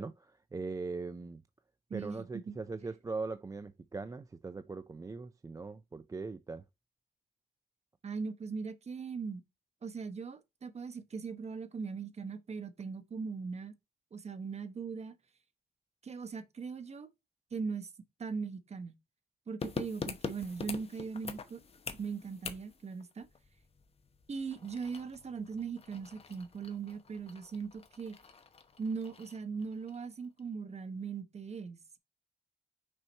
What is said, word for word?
¿no? Eh, pero no sé, quizás si has probado la comida mexicana, si estás de acuerdo conmigo, si no, ¿por qué y tal? Ay, no, pues mira que, mm, o sea, yo te puedo decir que sí he probado la comida mexicana, pero tengo como una, o sea, una duda que, o sea, creo yo que no es tan mexicana. ¿Por qué te digo? Porque, bueno, yo nunca he ido a México, me encantaría, claro está. Y yo he ido a restaurantes mexicanos aquí en Colombia, pero yo siento que no, o sea, no lo hacen como realmente es.